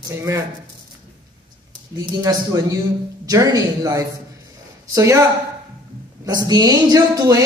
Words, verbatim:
Amen. Leading us to a new journey in life. So yeah, that's the angel to